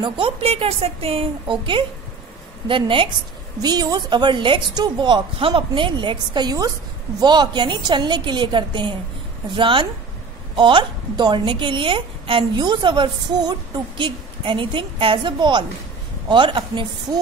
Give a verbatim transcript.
को प्ले कर सकते हैं. Okay, the next we use our legs to walk. हम अपने लेग्स का यूज वॉक यानी चलने के लिए करते हैं, रन और दौड़ने के लिए, and use our foot to kick anything as a ball, और अपने फूट